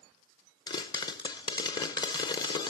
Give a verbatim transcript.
(no speech)